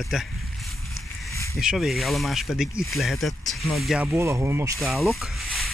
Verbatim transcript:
És a végállomás pedig itt lehetett nagyjából, ahol most állok.